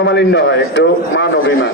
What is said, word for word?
মালিন্য হয় একটু মান অভিমান।